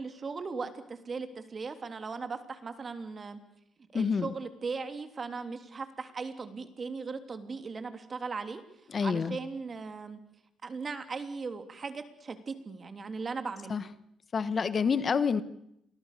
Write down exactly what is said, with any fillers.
للشغل ووقت التسلية للتسلية، فأنا لو أنا بافتح مثلًا اهم. الشغل بتاعي، فأنا مش هافتح أي تطبيق تاني غير التطبيق اللي أنا باشتغل عليه، أيوه. علشان آمم، أمنع أي حاجة تشتتني يعني عن اللي أنا باعمله. صح، صح، لأ جميل أوي إن